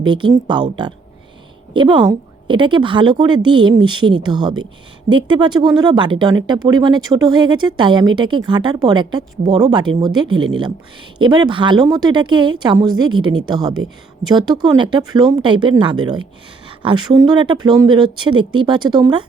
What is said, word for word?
Baking powder এবং এটাকে ভালো করে দিয়ে মিশিয়ে নিতে হবে। দেখতে পাচ্ছ বন্ধুরা বাটিটা অনেকটা পরিমাণে ছোট হয়ে গেছে, তাই আমি এটাকে ঘাঁটার পর একটা বড় বাটির মধ্যে ঢেলে নিলাম। এবারে ভালো মতো এটাকে চামচ দিয়ে ঘেটে নিতে হবে যতক্ষণ একটা ফ্লোম টাইপের না বেরোয়। আর সুন্দর একটা ফ্লোম বেরোচ্ছে দেখতেই পাচ্ছ তোমরা।